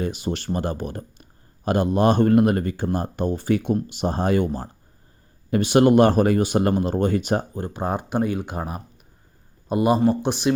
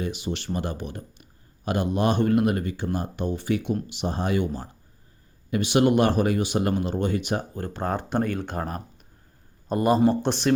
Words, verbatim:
സൂക്ഷ്മതാബോധം. അത് അള്ളാഹുവിൽ നിന്ന് ലഭിക്കുന്ന തൗഫീക്കും സഹായവുമാണ്. നബി സല്ലല്ലാഹു അലൈഹി വസല്ലം നിർവഹിച്ച ഒരു പ്രാർത്ഥനയിൽ കാണാം, അല്ലാഹുമ്മ ഖസ്സിം